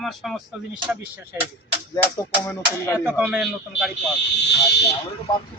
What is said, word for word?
আমার সমস্ত জিনিসটা বিশ্বাস হয়ে গেছে যে এত কমে নতুন গাড়ি এত কমে নতুন গাড়ি পাওয়া যায়। আচ্ছা আমরা তো পাচ্ছি